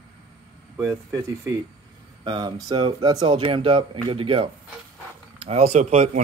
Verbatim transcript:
with fifty feet. Um, so that's all jammed up and good to go. I also put, when